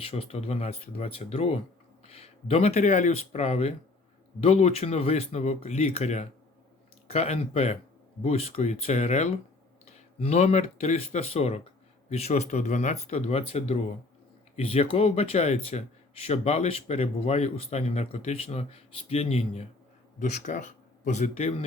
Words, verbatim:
шостого дванадцятого двадцять другого до матеріалів справи долучено висновок лікаря Ка Ен Пе Бузької Це Ер Ел номер триста сорок від шостого дванадцятого двадцять другого, із якого вбачається, що Балич перебуває у стані наркотичного сп'яніння, в дужках позитивний